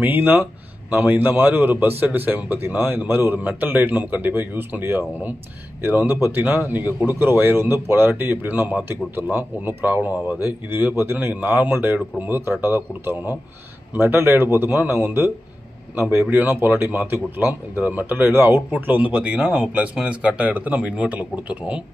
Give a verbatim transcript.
மெயினாக நம்ம இந்த மாதிரி ஒரு பஸ் செட்டு செய்யணும் பார்த்தீங்கன்னா இந்த மாதிரி ஒரு மெட்டல் லைட் நம்ம கண்டிப்பாக யூஸ் பண்ணியே ஆகணும். இதில் வந்து பார்த்தீங்கன்னா நீங்கள் கொடுக்குற ஒயர் வந்து பொலாரிட்டி எப்படின்னா மாற்றி கொடுத்துடலாம், ஒன்றும் ப்ராப்ளம் ஆகாது. இதுவே பார்த்தீங்கன்னா நீங்கள் நார்மல் டயோடு போடும்போது கரெக்டாக தான் கொடுத்தாகணும். மெட்டல் டயோடு பார்த்தோம்னா நாங்கள் வந்து நம்ம எப்படி வேணால் பொலாரிட்டி மாற்றி கொடுத்துலாம். இந்த மெட்டல் டயோடு அவுட்புட்டில் வந்து பார்த்தீங்கன்னா நம்ம ப்ளஸ் மைனஸ் கரெக்டாக எடுத்து நம்ம இன்வெர்ட்டரில் கொடுத்துட்றோம்.